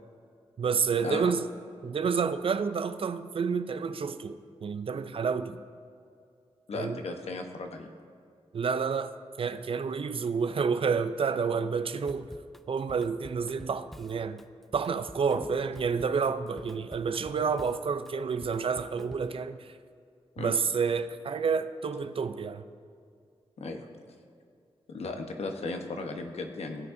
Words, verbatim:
بس ديفلز ديفلز افوكادو ده اكتر فيلم تقريبا شفته، يعني ده من حلاوته. لا انت فاهمني؟ كده تخليني اتفرج عليه. لا لا لا، كيا- كيانو ريفز و- وبتاع ده والباتشينو، هما الاثنين نازلين طحن، يعني طحن افكار، فاهم؟ يعني ده بيلعب، يعني الباتشينو بيلعب بافكار كيانو ريفز، انا مش عايز احرقه لك يعني. امم. بس آه، حاجه توب التوب يعني. ايوه. لا انت كده تخليني اتفرج عليه بجد يعني.